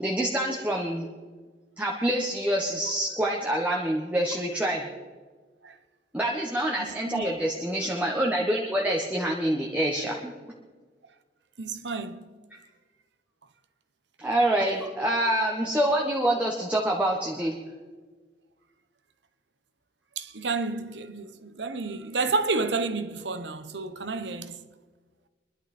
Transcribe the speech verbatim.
the distance from her place to yours is quite alarming, but she will try. But at least my own has entered your destination. My own, I don't know whether it's still hanging in the air, Sha. It's fine. All right. Um. So, what do you want us to talk about today? You can get this. Let me. There's something you were telling me before now. So, can I hear it?